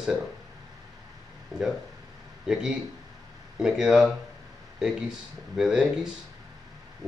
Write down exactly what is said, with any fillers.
cero. ¿Ya? Y aquí me queda x b de x